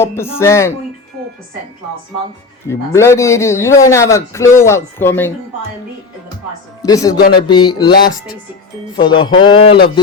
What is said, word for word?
percent. nine point four percent last month. You That's bloody idiot. You don't have a clue what's coming. This is going to be last for the whole of this.